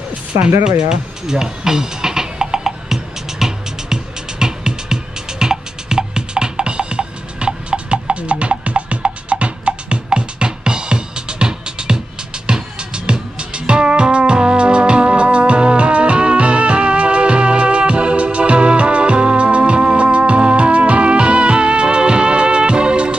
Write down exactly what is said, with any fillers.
Standar Pak ya? Iya. Hmm.